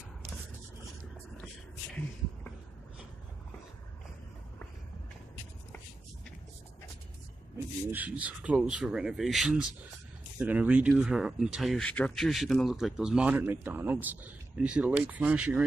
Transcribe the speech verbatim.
Yeah, she's closed for renovations. They're gonna redo her entire structure. She's gonna look like those modern McDonald's. And you see the light flashing right